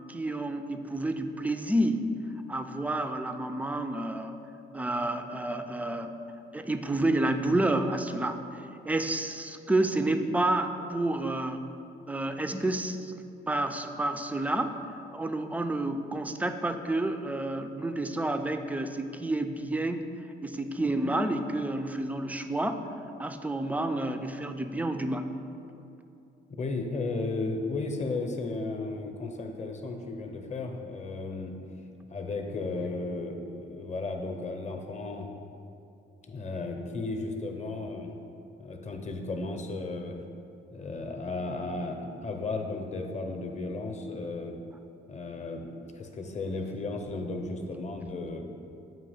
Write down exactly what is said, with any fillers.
qui ont éprouvé du plaisir à voir la maman euh, euh, euh, éprouver de la douleur à cela. Est-ce que ce n'est pas pour... Euh, euh, est-ce que par, par cela, on ne, on ne constate pas que euh, nous restons avec ce qui est bien et ce qui est mal et que nous faisons le choix à ce moment euh, de faire du bien ou du mal? Oui, euh, oui c'est, c'est un constat intéressant que tu viens de faire euh, avec euh, voilà, donc l'enfant euh, qui justement euh, quand il commence euh, à, à avoir donc des formes de violence, euh, euh, est-ce que c'est l'influence donc justement de